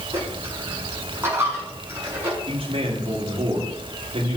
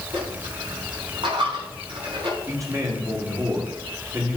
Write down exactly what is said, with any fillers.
Each man holds a board. Can you